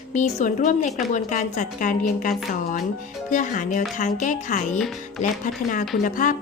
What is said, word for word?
มีส่วนร่วมในกระบวนการจัดการเรียนการสอนเพื่อหาแนวทางแก้ไขและพัฒนาคุณภาพ